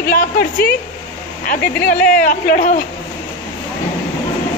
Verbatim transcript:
Blog करछि आ के दिन गले अपलोड हो।